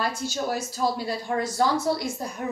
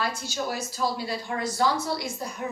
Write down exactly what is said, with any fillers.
My teacher always told me that horizontal is the